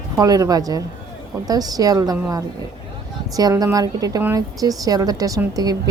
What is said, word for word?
ফলের বাজার, কোথাও শিয়ালদা মার্কেট। শিয়ালদা মার্কেট, এটা মনে হচ্ছে শিয়ালদা স্টেশন থেকে